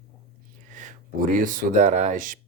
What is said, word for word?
Por isso darás